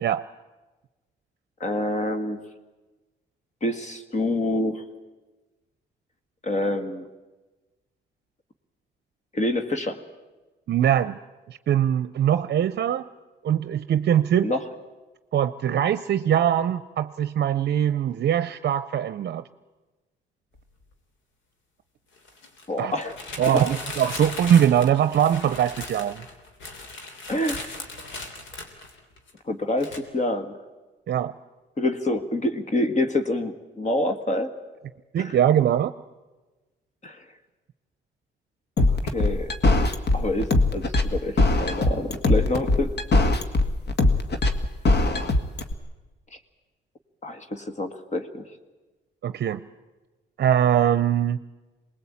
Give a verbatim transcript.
Ja. Ähm, bist du ähm, Helene Fischer? Nein, ich bin noch älter und ich gebe dir einen Tipp. Noch? Vor dreißig Jahren hat sich mein Leben sehr stark verändert. Boah. Boah, das ist auch so ungenau. Ne? Was war denn vor dreißig Jahren? Vor dreißig Jahren? Ja. So, ge ge geht's jetzt um Mauerfall? Ja, genau. Okay. Aber ich, also ich habe echt keine Ahnung. Vielleicht noch ein Tipp? Ah, ich weiß jetzt auch tatsächlich nicht. Okay. Ähm...